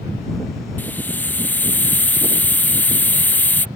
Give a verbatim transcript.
(no speech)